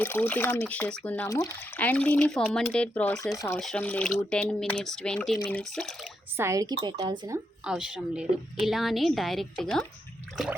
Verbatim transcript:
పూర్తిగా మిక్స్ చేసుకుందాము. అండ్ దీన్ని ఫర్మెంటెడ్ ప్రాసెస్ అవసరం లేదు. టెన్ మినిట్స్ ట్వంటీ మినిట్స్ సైడ్కి పెట్టాల్సిన అవసరం లేదు. ఇలానే డైరెక్ట్గా